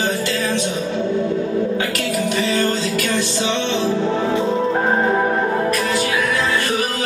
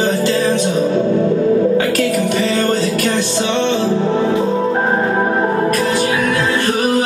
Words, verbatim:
I can't compare with a castle.